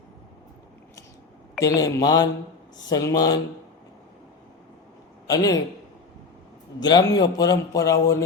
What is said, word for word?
તેને માન, સન્માન અને ગ્રામ્ય પરંપરાઓને